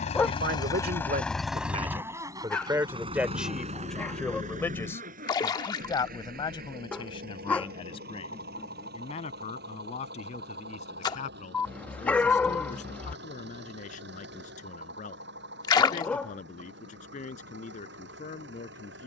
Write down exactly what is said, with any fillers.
We find religion blended with magic, for the prayer to the dead chief, which was purely religious, was eked out with a magical imitation of rain at his grave. In Manipur, on a lofty hill to the east of the capital, there is a stone which the popular imagination likens to an umbrella. It's based upon a belief which experience can neither confirm nor confute.